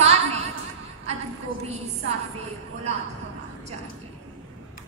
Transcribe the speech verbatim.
बाद में अदब को भी साफ़े औलाद होना चाहिए।